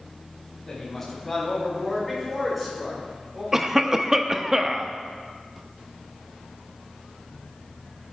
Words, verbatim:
Then he must have gone overboard before it struck. Oh.